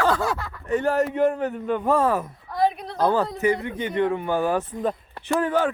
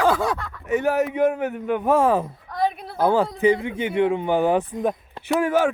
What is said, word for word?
Ela'yı görmedim be. Wow. Ama tebrik ediyorum vallahi. Aslında şöyle bir